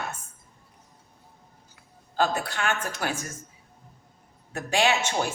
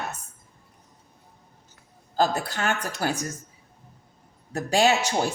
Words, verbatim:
of the consequences, the bad choices